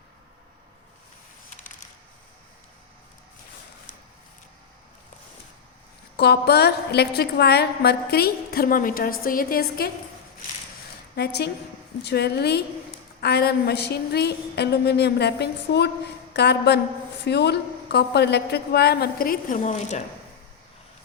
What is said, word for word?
Copper, electric wire, mercury, thermometers, तो ये थे इसके matching. Jewellery, iron machinery, aluminium wrapping food, carbon fuel, copper electric wire, mercury thermometer.